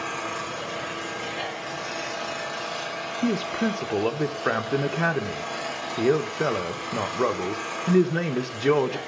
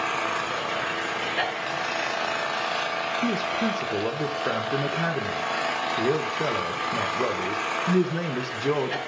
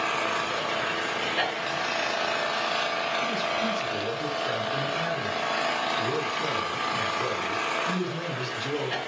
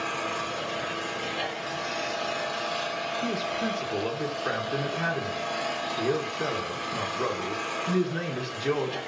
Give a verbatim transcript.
He is principal of the Frampton Academy. The old fellow, my brother, and his name is George